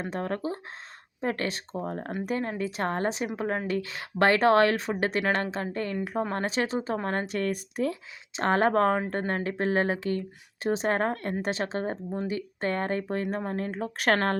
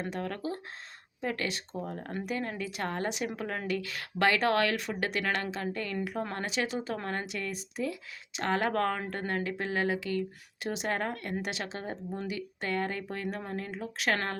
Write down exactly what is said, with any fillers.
అంతవరకు పెట్టేసుకోవాలి. అంతేనండి, చాలా సింపుల్ అండి. బయట ఆయిల్ ఫుడ్ తినడం కంటే ఇంట్లో మన చేతులతో మనం చేస్తే చాలా బాగుంటుందండి పిల్లలకి. చూసారా ఎంత చక్కగా బూందీ తయారైపోయిందో మన ఇంట్లో క్షణాలు.